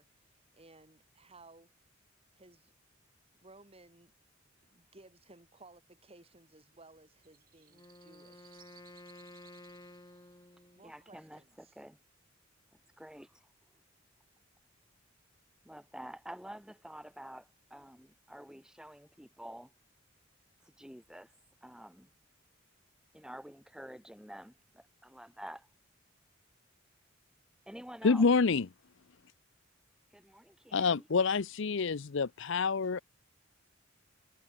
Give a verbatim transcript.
and how his Roman gives him qualifications as well as his being Jewish. More yeah, Kim, that's so good. That's great. Love that. I love the thought about, um, are we showing people to Jesus? Um, you know, are we encouraging them? I love that. Anyone else? Good morning. Good morning, Keith. Um, what I see is the power